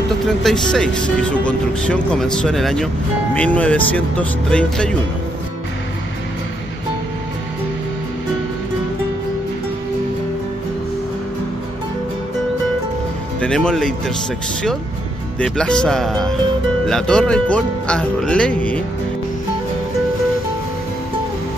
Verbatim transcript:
mil novecientos treinta y seis y su construcción comenzó en el año mil novecientos treinta y uno. Tenemos la intersección de Plaza La Torre con Arlegui.